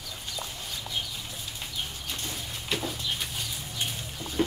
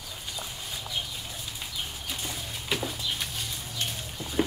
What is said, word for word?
(no speech)